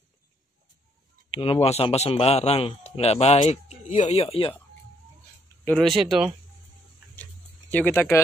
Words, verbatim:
Karena buang sampah sembarang nggak baik. Yuk yuk yuk. Duduk di situ. Yuk kita ke